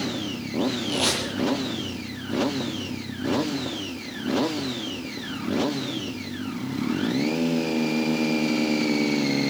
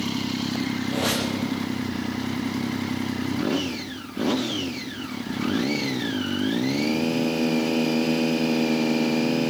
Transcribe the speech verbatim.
(no speech)